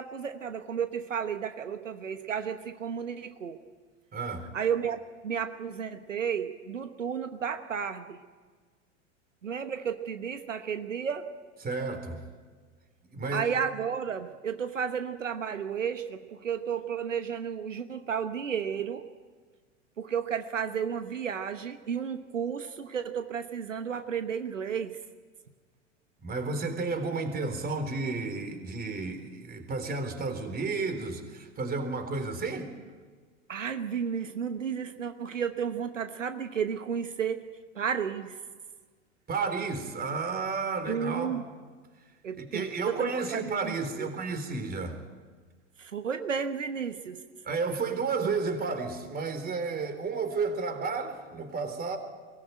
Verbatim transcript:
aposentada, como eu te falei daquela outra vez, que a gente se comunicou. Ah. Aí eu me, me aposentei do turno da tarde. Lembra que eu te disse naquele dia? Certo. Mas... Aí agora eu estou fazendo um trabalho extra, porque eu estou planejando juntar o dinheiro, porque eu quero fazer uma viagem e um curso que eu estou precisando aprender inglês. Mas você tem alguma intenção de, de passear nos Estados Unidos, fazer alguma coisa assim? Ai, Vinícius, não diz isso não, porque eu tenho vontade, sabe de quê? De conhecer Paris. Paris? Ah, legal. Hum, eu, eu, eu conheci Paris, eu conheci já. Foi mesmo, Vinícius? É, eu fui duas vezes em Paris, mas é, uma foi a trabalho no passado